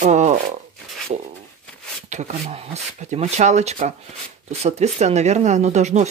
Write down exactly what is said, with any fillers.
э, как оно, господи, мочалочка, то, соответственно, наверное, оно должно